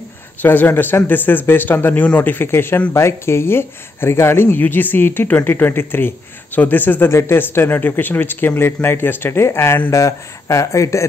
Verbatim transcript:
So as you understand, this is based on the new notification by K E A regarding U G C E T twenty twenty-three. So this is the latest uh, notification which came late night yesterday, and uh, uh, it